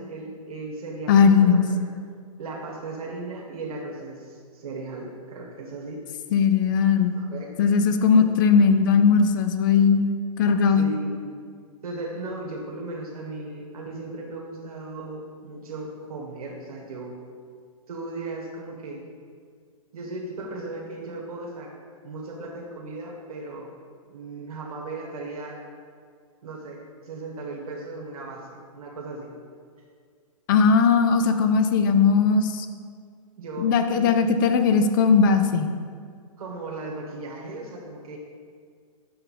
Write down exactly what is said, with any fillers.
el cereal Harinas. la pasta es harina y el arroz es cereal, creo que es así. Cereal. Entonces eso es como tremendo almuerzazo ahí cargado. Sí. Entonces, no, yo por lo menos a mí, a mí siempre me ha gustado mucho comer, o sea, yo, tú dirás como que yo soy el tipo de persona que yo me puedo gastar mucha plata en comida, pero mm, jamás me gastaría, no sé, sesenta mil pesos en una base, una cosa así. Ah, o sea, ¿cómo así, digamos? ¿De Yo, a, qué de a qué te refieres con base? como la de maquillaje, o sea, como que